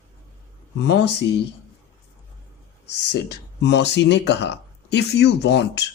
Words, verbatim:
मौसी said, मौसी ने कहा, if you want